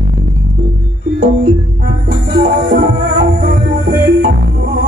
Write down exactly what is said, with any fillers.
(no speech)